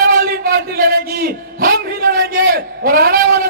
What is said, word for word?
वाली पार्टी लड़ेगी, हम भी लड़ेंगे और आने वाले